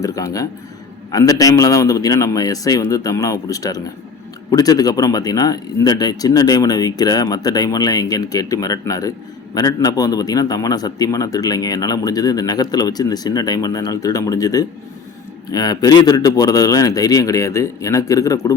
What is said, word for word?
இருக்காங்க. அந்த டைமில் தான் வந்து பார்த்திங்கன்னா நம்ம எஸ்ஐ வந்து தமனாவை பிடிச்சிட்டாருங்க. பிடிச்சதுக்கப்புறம் பார்த்திங்கன்னா இந்த டை சின்ன டைமண்டை விற்கிற மற்ற டைமண்ட்லாம் எங்கேன்னு கேட்டு மிரட்டினார். மிரட்டினப்போ வந்து பார்த்திங்கன்னா தமனா சத்தியமாக நான் திருடலைங்க, என்னால் முடிஞ்சது இந்த நகத்தில் வச்சு இந்த சின்ன டைமண்ட் என்னால் திருட முடிஞ்சது, பெரிய திருட்டு போகிறதுலாம் எனக்கு தைரியம் கிடையாது, எனக்கு இருக்கிற குடும்ப